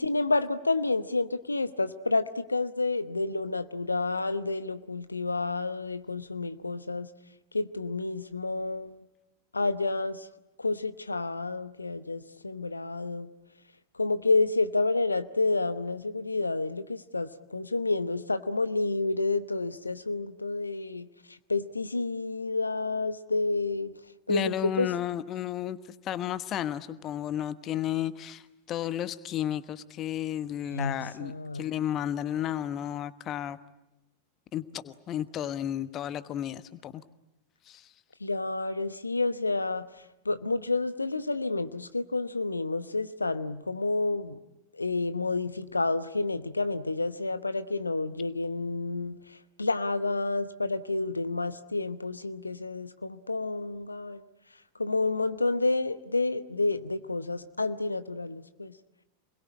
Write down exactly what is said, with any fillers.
Sin embargo, también siento que estas prácticas de, de lo natural, de lo cultivado, de consumir cosas que tú mismo hayas cosechado, que hayas sembrado, como que de cierta manera te da una seguridad de lo que estás consumiendo, está como libre de todo este asunto de pesticidas, de, bueno, Claro, de cosas. uno, uno está más sano, supongo, no tiene todos los químicos que, la, que le Exacto. mandan a uno acá en todo, en todo, en toda la comida, supongo. Claro, sí, o sea, pu- muchos de los alimentos que consumimos están como eh, modificados genéticamente, ya sea para que no lleguen plagas, para que duren más tiempo sin que se descompongan, como un montón de, de, de, de cosas antinaturales, pues.